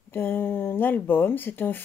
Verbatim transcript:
d'un album. C'est un